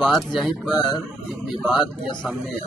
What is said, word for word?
बात यहीं पर एक विवाद या सामने